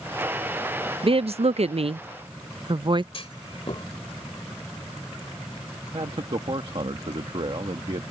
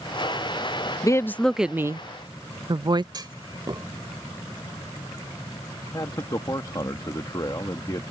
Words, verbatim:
Bibbs, look at me. Her voice. Pat took the horse hunter to the trail, and he had